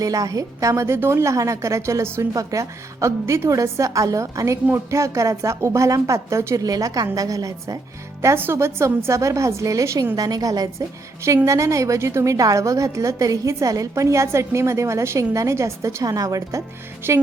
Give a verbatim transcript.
आहे। त्यामध्ये दोन लहान आकाराच्या लसूण पाकळ्या, अगदी थोडंसं आलं आणि एक मोठ्या आकाराचा उभा लांब पातळ चिरलेला कांदा घालायचा आहे। त्याचसोबत चमचाभर भाजलेले शेंगदाणे घालायचे। शेंगदाण्याऐवजी तुम्ही डाळवं घातलं तरीही चालेल, पण या चटणीमध्ये मला शेंगदाणे जास्त छान आवडतात। शेंग